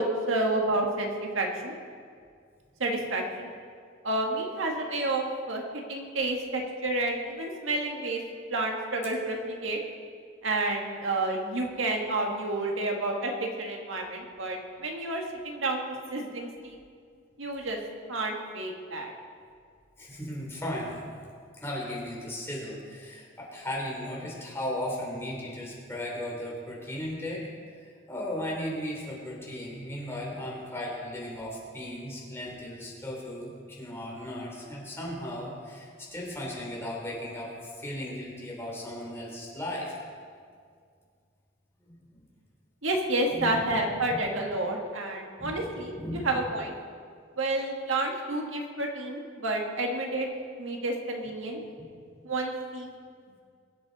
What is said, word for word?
So about satisfaction, satisfaction. Uh, meat has a way of uh, hitting taste, texture, and even smell in ways plants struggle to replicate. And uh, you can argue all day about ethics and environment, but when you are sitting down to sizzling steak, you just can't fake that. Fine, I will give you the sizzle. But have you noticed how often meat eaters brag about their protein intake? Oh, I need meat for protein. Meanwhile, I'm quietly living off beans, lentils, tofu, quinoa, nuts, and somehow still functioning without waking up feeling guilty about someone else's life. Yes, yes, I have heard that a lot, and honestly, you have a point. Well, plants do give protein, but admit it, meat is convenient. Once sleep